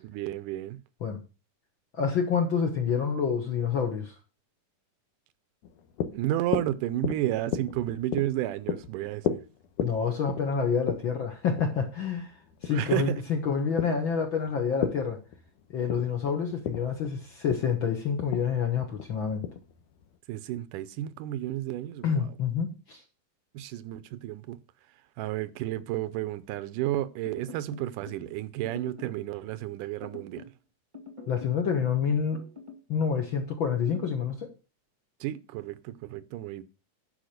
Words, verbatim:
Bien, bien. Bueno, ¿hace cuánto se extinguieron los dinosaurios? No, no tengo ni idea. Cinco mil millones de años, voy a decir. No, eso es apenas la vida de la Tierra. Cinco mil, cinco mil millones de años es apenas la vida de la Tierra. Eh, los dinosaurios se extinguieron hace sesenta y cinco millones de años aproximadamente. Sesenta y cinco millones de años, wow. Ujú. Es mucho tiempo. A ver, ¿qué le puedo preguntar yo? Eh, esta es súper fácil. ¿En qué año terminó la Segunda Guerra Mundial? La segunda terminó en mil novecientos cuarenta y cinco, si no lo sé. Sí, correcto, correcto. Muy